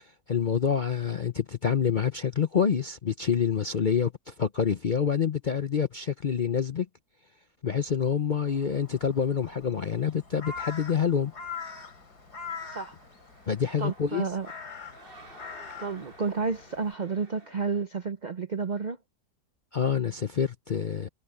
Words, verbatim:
الموضوع آه، انت بتتعاملي معاه بشكل كويس، بتشيلي المسؤولية وبتفكري فيها، وبعدين بتعرضيها بالشكل اللي يناسبك، بحيث ان هم ي... انت طالبة منهم حاجة معينة بت... بتحدديها لهم. صح. فدي حاجة طب كويسة. طب كنت عايز أسأل حضرتك، هل سافرت قبل كده بره؟ اه انا سافرت